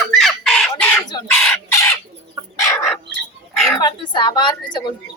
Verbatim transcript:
অনেক জন পারতেছে আবার পিছে বলতে